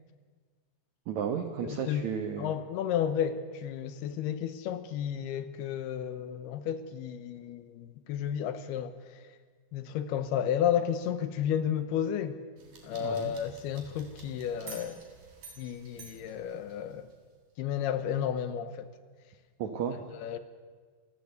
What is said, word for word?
Bah oui, comme ça C'est- tu... en- non, mais en vrai, tu, c'est c'est des questions qui, que, en fait, qui, que je vis actuellement. Des trucs comme ça. Et là, la question que tu viens de me poser, Ouais. euh, c'est un truc qui, euh, qui, euh, qui m'énerve énormément, en fait. Pourquoi?